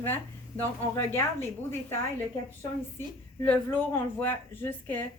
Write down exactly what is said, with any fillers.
Donc, on regarde les beaux détails, le capuchon ici, le velours, on le voit jusque